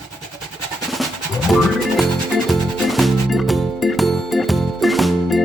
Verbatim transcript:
(no speech)